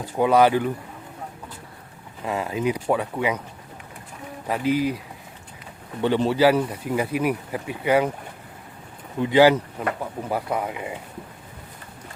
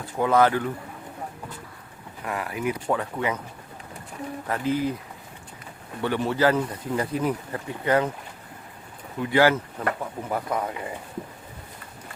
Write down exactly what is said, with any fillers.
sekolah dulu. Nah, ini tempat aku yang tadi sebelum hujan dah singgah sini, tapi sekarang hujan nampak pun basah guys.